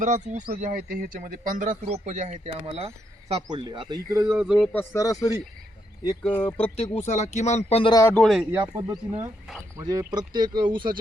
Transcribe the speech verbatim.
पंधराच ऊस जे आहे ते ह्याच्यामध्ये पंधराच रोप जे आहे ते आम्हाला सापडले. आता इकडे जवळपास सरासरी एक प्रत्येक ऊसाला किमान पंधरा डोळे या पद्धतीनं म्हणजे प्रत्येक ऊसाचे